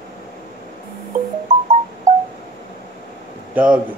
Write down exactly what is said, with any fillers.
Doug.